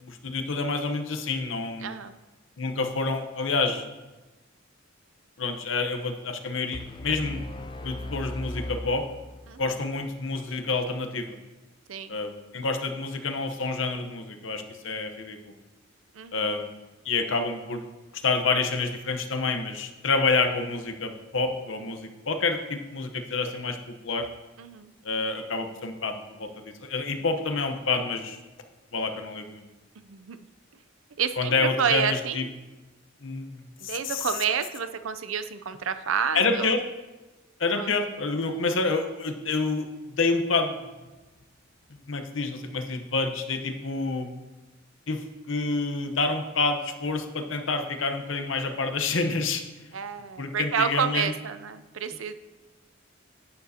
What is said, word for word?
O estúdio todo é mais ou menos assim, não, Aham. nunca foram. Aliás, pronto, é, eu vou- acho que a maioria, mesmo produtores de música pop, Uhum. gostam muito de música alternativa. Sim. Uh, quem gosta de música não ouve só um género de música, eu acho que isso é ridículo. Uhum. Uh, e acabam por gostar de várias cenas diferentes também, mas trabalhar com música pop ou música, qualquer tipo de música que seja assim mais popular, Uhum. uh, acaba por ser um bocado por volta disso. Uh, Hip hop também é um bocado, mas vá lá que eu não ligo muito. E Quando é sempre outros foi géneros assim? tipo. hum, Desde o começo você conseguiu se encontrar Era fácil? pior, era Hum. pior. No começo era- eu, eu, eu dei um bocado. Como é que se diz? Não sei como é que se diz, budge, dei tipo. Tive que dar um bocado de esforço para tentar ficar um bocadinho mais a par das cenas. É, Porque porque é o começo, antigamente. né? Precisa.